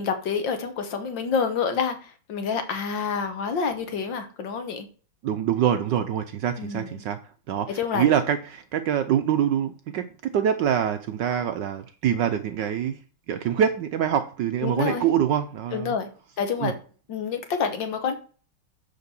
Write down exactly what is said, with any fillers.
Gặp thấy ở trong cuộc sống mình mới ngờ ngợ ra, mình thấy là, à, hóa ra là như thế mà, có đúng không nhỉ? Đúng, đúng rồi, đúng rồi, đúng rồi, chính xác, chính xác, Ừm. chính xác. Đó, Nói chung mình nghĩ là là cách cách, ơ đúng, đúng, đúng, đúng, cái cách cách tốt nhất là chúng ta, gọi là, tìm ra được những cái, kiểu, khiếm khuyết, những cái bài học từ những cái Đúng mối quan hệ rồi, cũ, đúng không? Đó, đúng đó. rồi. Nói chung Ừm. là, ừm, những tất cả những cái mối quan